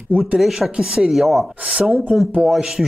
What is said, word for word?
O trecho aqui seria, ó, são compostos